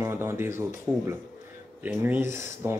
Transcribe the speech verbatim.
dans des eaux troubles et nuisent donc